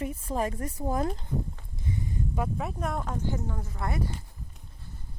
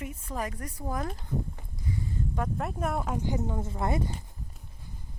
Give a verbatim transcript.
streets like this one, but right now I'm heading on the right